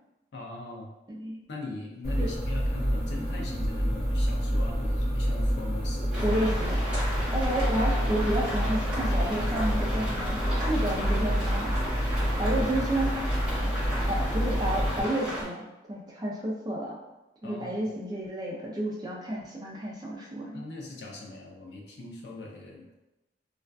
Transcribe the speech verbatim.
哦，对，那你那你想要看那种侦探性质的那种小说啊，或者说像福尔摩斯那种？我也是，呃，我我还我比较喜欢看小说，像那个叫什么日本那个叫什么《白夜追凶》，呃，不是白白夜行，对，差点说错了，就是白夜哦，行这一类的，就我比较看喜欢看小说。那那是讲什么呀？我没听说过这个。